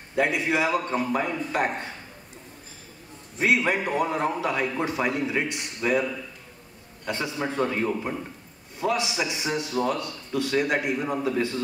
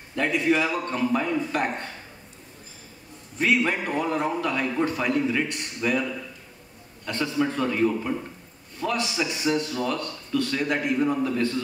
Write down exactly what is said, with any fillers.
that if you have a combined pack, we went all around the High Court filing writs where assessments were reopened. First success was to say that even on the basis